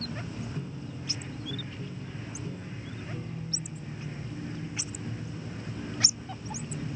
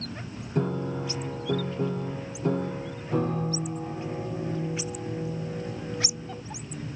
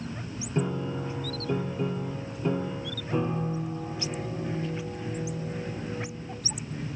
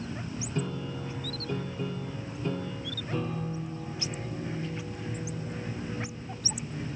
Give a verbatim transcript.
(no speech)